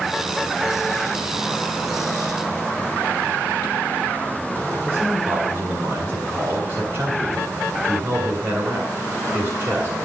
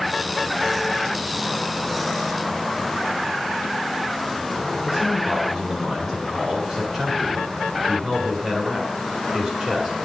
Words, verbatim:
Pausing in line to call, except Chucky. He held his head erect, his chest